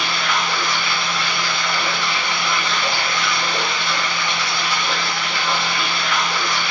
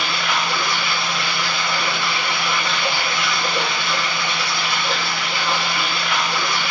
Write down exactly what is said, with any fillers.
(no speech)